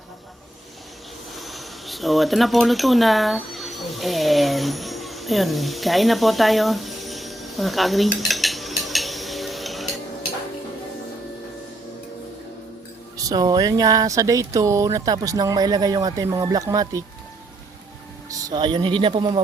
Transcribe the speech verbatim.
So, ito na po, luto na. And, ayun, kain na po tayo, mga ka-agri. So, ayun nga, sa day two, natapos nang mailagay yung ating mga black matic. So, ayun, hindi na po